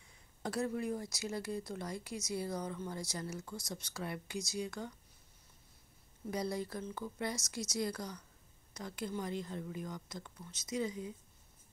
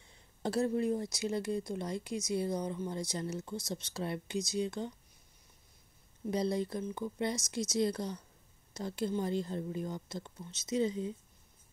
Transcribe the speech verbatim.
अगर वीडियो अच्छी लगे तो लाइक कीजिएगा और हमारे चैनल को सब्सक्राइब कीजिएगा। बेल आइकन को प्रेस कीजिएगा ताकि हमारी हर वीडियो आप तक पहुंचती रहे।